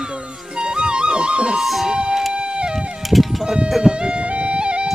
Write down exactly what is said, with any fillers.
Jordan.